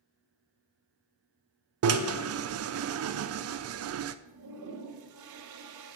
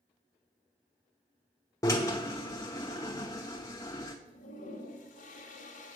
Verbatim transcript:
(no speech)